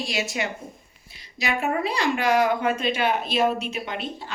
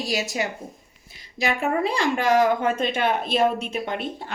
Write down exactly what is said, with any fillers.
গিয়েছে আপু, যার কারণে আমরা হয়তো এটা ইয়াও দিতে পারি।